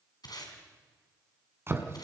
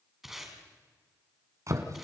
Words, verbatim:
(no speech)